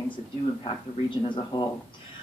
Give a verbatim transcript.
things that do impact the region as a whole.